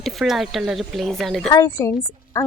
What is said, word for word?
Beautiful ആയിട്ടുള്ളൊരു place ആണിത്. Hi friends,